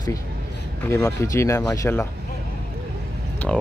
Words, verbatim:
ये मक्खी चीन है माशाल्लाह।